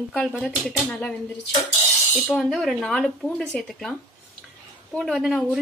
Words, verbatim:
முக்கால் பதத்துக்கிட்ட நல்லா வெந்துருச்சு. இப்போ வந்து ஒரு நாலு பூண்டு சேர்த்துக்கலாம். பூண்டு வந்து நான் உரி